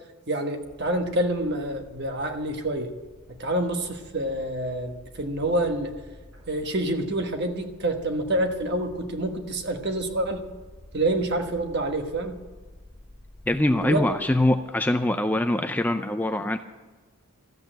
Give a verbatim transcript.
يعني تعال نتكلم آه، بعقل شويه. تعال نبص في آه، في ان هو ال- آه، شات جي بي تي والحاجات دي كانت لما طلعت في الاول كنت ممكن تسال كذا سؤال تلاقيه مش عارف يرد عليه، فاهم؟ يا ابني ما ايوه، دلوقتي عشان هو عشان هو اولا واخيرا عباره عن